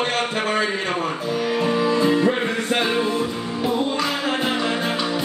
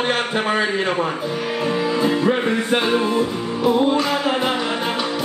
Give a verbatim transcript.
Rebel salute. Oh, na, na, na.